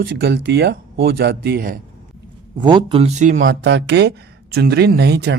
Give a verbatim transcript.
कुछ गलतियाँ हो जाती है। वो तुलसी माता के चुंदरी नहीं चढ़ा